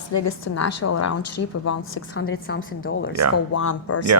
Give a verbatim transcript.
Vegas to Nashville round trip about six hundred something dollars yeah. for one person.